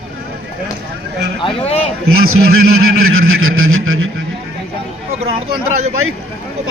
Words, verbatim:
ਹੁਣ ਸੋਹੇ ਨੌਜਵਾਨ ਰਿਕਾਰਡ ਤੇ ਕੱਟਾ ਜੀ ਉਹ ਗਰਾਊਂਡ ਤੋਂ ਅੰਦਰ ਆ ਜਾਓ ਬਾਈ।